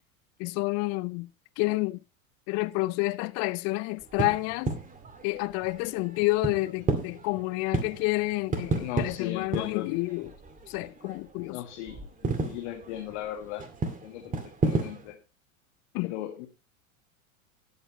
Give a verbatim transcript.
que son, quieren reproducir estas tradiciones extrañas eh, a través de este sentido de, de- de comunidad que quieren eh, No, sí, preservar los entiendo. individuos. O sea, como No, curioso. sí, sí lo entiendo, la verdad. Entiendo perfectamente. Pero